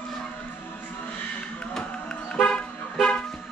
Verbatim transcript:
(no speech)